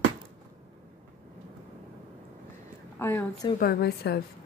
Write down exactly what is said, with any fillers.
I answer by myself.